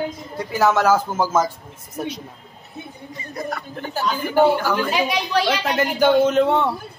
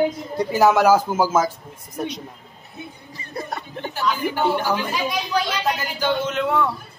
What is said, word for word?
Ito pinamalakas mo mag-marks po sa section namin. Tagalid ang ulo mo.